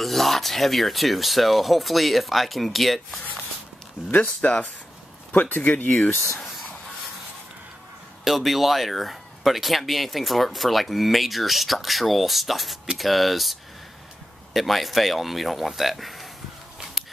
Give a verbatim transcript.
a lot heavier too. So hopefully if I can get this stuff put to good use, it'll be lighter, but it can't be anything for, for like major structural stuff because it might fail and we don't want that.